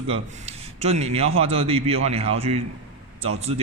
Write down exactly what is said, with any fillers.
这个，就你你要画这个利弊的话，你还要去找支点。